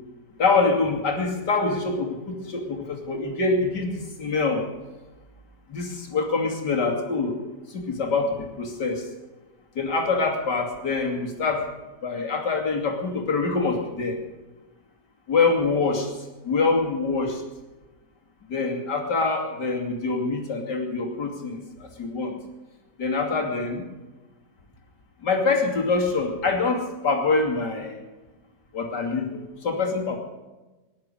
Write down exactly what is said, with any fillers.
That one alone, at least start with the shop logo, put the shop logo first of all. E get e give this smell, this welcoming smell that oh soup is about to be processed. Then after that part, then we start by after then you can put your periwinkle must be there, well washed, well washed. Then after then with your meat and every your proteins as you want. Then after then my first introduction I don't parboil my water leaf. Some person